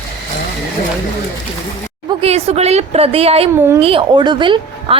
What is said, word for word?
കേസുകളിൽ പ്രതിയായി മുങ്ങി ഒടുവിൽ